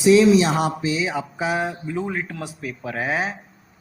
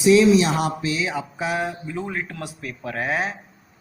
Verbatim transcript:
same यहाँ पे आपका ब्लू लिटमस पेपर है,